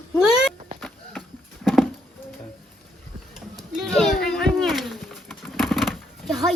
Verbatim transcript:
Lulu anaknya.